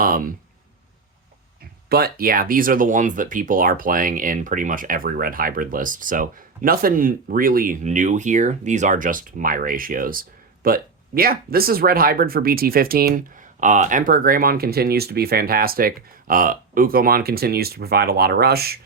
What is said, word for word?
Um, but yeah, these are the ones that people are playing in pretty much every red hybrid list. So nothing really new here. These are just my ratios. But yeah, this is red hybrid for B T fifteen. Uh, Emperor Greymon continues to be fantastic. Uh, Ukomon continues to provide a lot of rush.